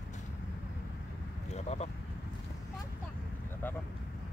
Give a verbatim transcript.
You want Papa? Papa. You want Papa?